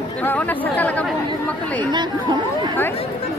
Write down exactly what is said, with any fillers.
Ona sa talaga bumbong makuli.